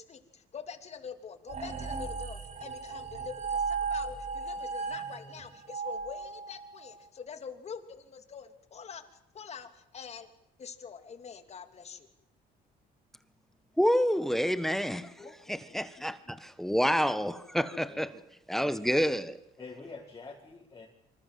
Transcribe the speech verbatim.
speak. Go back to that little boy. Go back to that little girl and become delivered. Because some of our deliverance is not right now. It's from way back when. So there's a root that we must go and pull up, pull out, and destroy. Amen. God bless you. Woo, amen. Wow. That was good. Hey, we have Jackie and